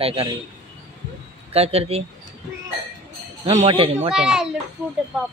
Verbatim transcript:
काय कर रही काय करते? हाँ मोटे नहीं मोटे नहीं